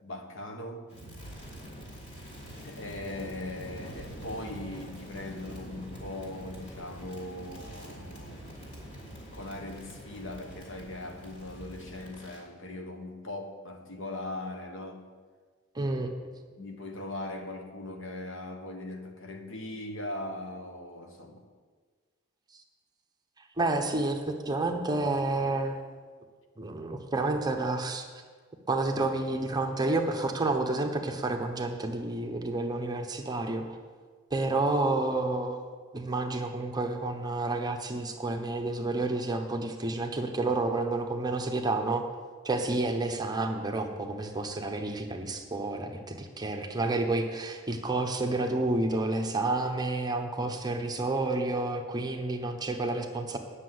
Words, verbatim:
Baccano, e poi ti prendono un po', diciamo, con aria di sfida perché sai che appunto l'adolescenza è un periodo un po' particolare, no? Mm. Quindi puoi trovare qualcuno che ha voglia di attaccare in briga o insomma. Beh, sì, effettivamente, mm, chiaramente la- quando ti trovi di fronte, io per fortuna ho avuto sempre a che fare con gente di livello universitario, però immagino comunque che con ragazzi di scuole medie, superiori sia un po' difficile, anche perché loro lo prendono con meno serietà, no? Cioè sì, è l'esame, però è un po' come se fosse una verifica di scuola, niente di che, perché magari poi il corso è gratuito, l'esame ha un costo irrisorio, e quindi non c'è quella responsabilità.